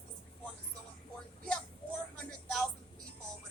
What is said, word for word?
before is so important. We have four hundred thousand people with